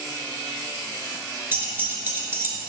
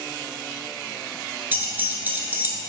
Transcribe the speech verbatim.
(no speech)